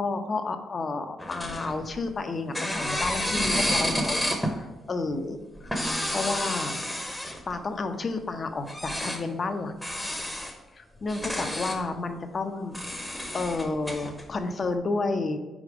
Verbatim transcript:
พ่อพ่อเอาเอ่อปาเอาชื่อปาเองอะไปใส่ในบ้านเลขที่เรียบร้อยแล้วเออเพราะว่าปาต้องเอาชื่อปาออกจากทะเบียนบ้านหลักเนื่องจากว่ามันจะต้องเอ่อคอนเซิร์นด้วย